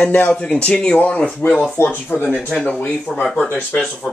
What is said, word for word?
And now to continue on with Wheel of Fortune for the Nintendo Wii for my birthday special for